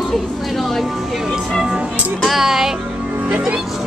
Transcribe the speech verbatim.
Little, I'm cute. Hi.